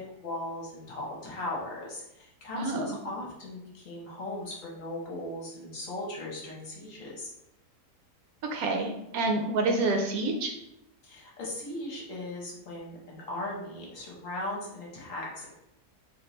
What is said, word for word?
walls and tall towers. Castles Oh, often became homes for nobles and soldiers during sieges. okay. And what is a siege? A siege is when an army surrounds and attacks